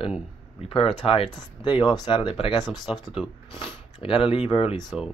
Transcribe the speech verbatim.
and repair a tire. It's a day off, Saturday, but I got some stuff to do. I gotta leave early, so